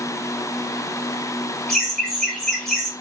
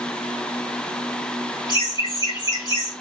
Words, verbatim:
(no speech)